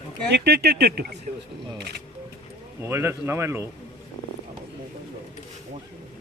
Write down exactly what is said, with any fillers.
একটু একটু একটু একটু মোবাইলটা নামাইলো